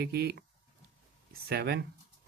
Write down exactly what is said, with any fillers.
कि सेवन